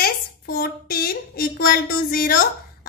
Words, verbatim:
fourteen equal to zero.